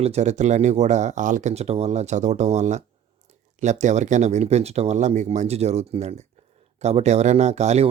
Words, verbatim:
చరిత్రలన్నీ కూడా ఆలకించడం వల్ల, చదవటం వల్ల, లేకపోతే ఎవరికైనా వినిపించడం వల్ల మీకు మంచి జరుగుతుందండి. కాబట్టి ఎవరైనా ఖాళీ